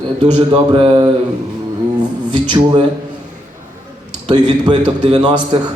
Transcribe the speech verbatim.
Дуже добре відчули той відбиток дев'яностих.